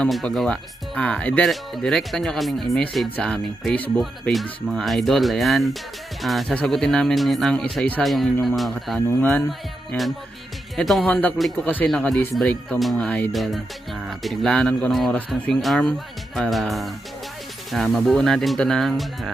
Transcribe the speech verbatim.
magpagawa. Ah, i-direkta nyo kaming i-message sa aming Facebook page mga idol. Ayan. Ah, sasagutin namin ng isa-isa yung inyong mga katanungan. Ayan. Itong Honda Click ko kasi naka disc brake to mga idol. Ah, pinaglaanan ko ng oras ng swing arm para ah, mabuo natin to ng ah,